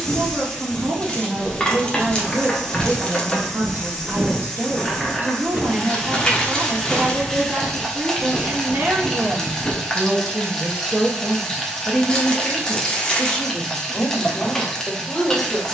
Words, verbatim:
Work from home again. I wish I would. I wish I had more content I would say. To whom I have also promised that I will go back to Cleveland and marry him. Wilson was so glad that he nearly fainted, for she was his only daughter, the truest of